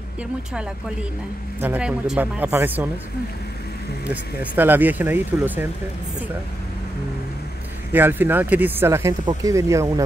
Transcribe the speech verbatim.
Ir mucho a la colina. A la trae mucha más. ¿Apariciones? Uh-huh. ¿Está la Virgen ahí? ¿Tú lo sientes? Sí. Mm. Y al final, ¿qué dices a la gente? ¿Por qué venir a una